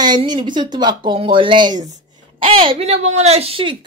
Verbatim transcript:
nini biso tuba congolaise. Eh, bino bongo na chic.